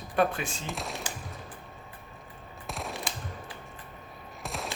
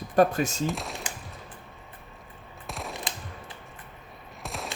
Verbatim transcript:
pas précis.